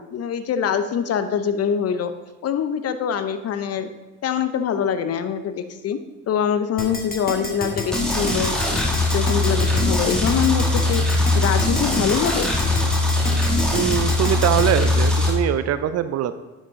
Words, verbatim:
উম এই যে 'লাল সিং চাড্ডা' যে বের হইল, ওই মুভিটা তো আমির খানের তেমন একটা ভালো লাগে নাই। আমি ওটা দেখছি। তো আমার কাছে মনে হচ্ছে যে অরিজিনালটা বেশি সুন্দর। বেশি ভালো। এজন্য আমি ভাবতেছি 'রাজু' কি ভালো হবে? উম তুমি তাহলে যেহেতু তুমি ওইটার কথাই বললা